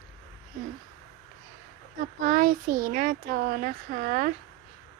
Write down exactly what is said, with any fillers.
ต่อไปสีหน้าจอนะคะ